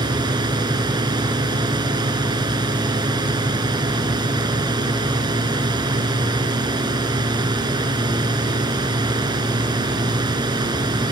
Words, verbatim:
(no speech)